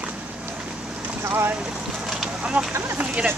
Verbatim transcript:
No, I'm not, I'm not going to get it.